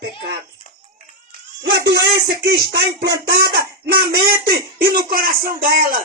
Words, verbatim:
pecado. Uma doença que está implantada na mente e no coração dela.